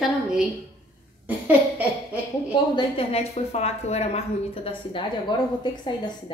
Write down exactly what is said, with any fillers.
Tá no meio. O povo da internet foi falar que eu era a mais bonita da cidade, agora eu vou ter que sair da cidade.